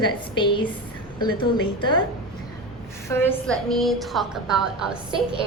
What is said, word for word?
that space a little later. First, let me talk about our sink